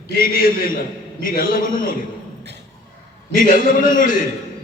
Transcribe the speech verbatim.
T V ಇರಲಿಲ್ಲ, ನೀವೆಲ್ಲವನ್ನೂ ನೋಡಿರಿ, ನೀವೆಲ್ಲವನ್ನೂ ನೋಡಿದಿರಿ.